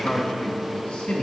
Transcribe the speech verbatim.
Sinistra.